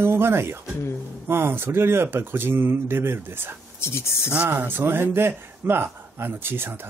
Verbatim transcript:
しょうがないよ、うん、うん、それよりはやっぱり個人レベルでさ自立するしかない、ね、あその辺でまああの小さな